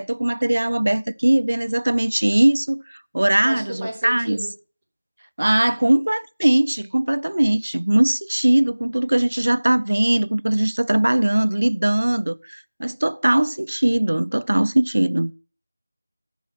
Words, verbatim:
Estou com o material aberto aqui, vendo exatamente isso, Acho que horários, faz sentido. locais. Ah, completamente, completamente. Muito sentido com tudo que a gente já está vendo, com tudo que a gente está trabalhando, lidando, faz total sentido, total sentido.